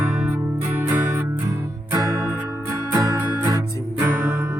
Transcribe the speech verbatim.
(no speech)